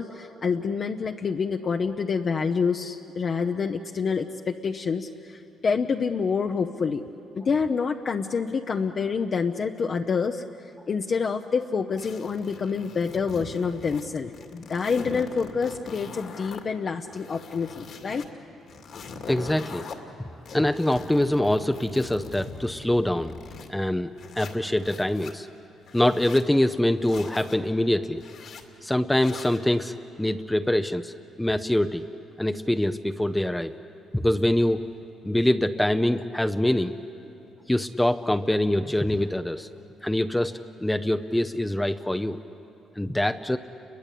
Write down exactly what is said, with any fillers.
Ultimate like living according to their values rather than external expectations tend to be more hopefully. They are not constantly comparing themselves to others. Instead of they focusing on becoming better version of themselves. That internal focus creates a deep and lasting optimism, right? Exactly. And I think optimism also teaches us that to slow down and appreciate the timings. Not everything is meant to happen immediately. Sometimes some things need preparations, maturity, and experience before they arrive. Because when you believe that timing has meaning, you stop comparing your journey with others and you trust that your pace is right for you. And that trust